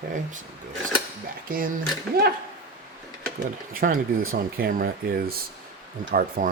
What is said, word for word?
Okay, so it goes back in. Yeah. Good. Trying to do this on camera is an art form.